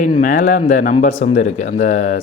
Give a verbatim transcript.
மேலே அந்த நம்பர்ஸ் வந்து இருக்குது. அந்த